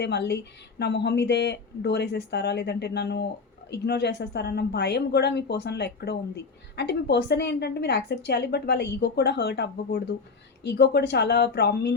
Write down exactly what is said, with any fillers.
మళ్ళీ నా మొహం మీదే డోర్ వేసేస్తారా, లేదంటే నన్ను ఇగ్నోర్ చేసేస్తారన్న భయం కూడా మీ పర్సన్లో ఎక్కడో ఉంది. అంటే మీ పర్సన్ ఏంటంటే మీరు యాక్సెప్ట్ చేయాలి, బట్ వాళ్ళ ఈగో కూడా హర్ట్ అవ్వకూడదు. ఈగో కూడా చాలా ప్రామినెంట్